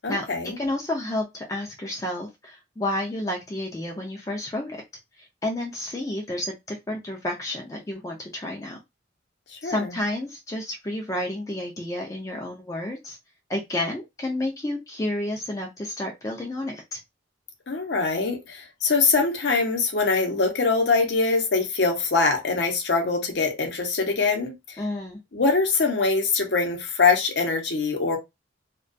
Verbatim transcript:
Now, it Okay. can also help to ask yourself why you liked the idea when you first wrote it, and then see if there's a different direction that you want to try now. Sure. Sometimes just rewriting the idea in your own words again can make you curious enough to start building on it. All right. So sometimes when I look at old ideas, they feel flat and I struggle to get interested again. Mm. What are some ways to bring fresh energy or